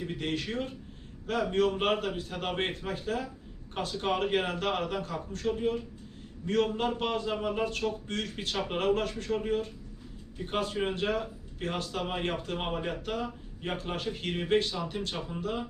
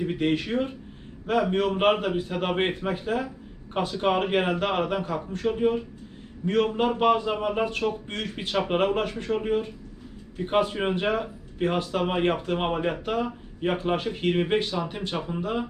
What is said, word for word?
tipi değişiyor ve miyomları da biz tedavi etmekle kasık ağrı genelde aradan kalkmış oluyor. Miyomlar bazı zamanlar çok büyük bir çaplara ulaşmış oluyor. Birkaç gün önce bir hastama yaptığım ameliyatta yaklaşık yirmi beş santim çapında